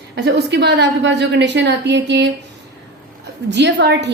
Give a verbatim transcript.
अच्छा, उसके बाद आपके पास जो कंडीशन आती है कि जीएफआर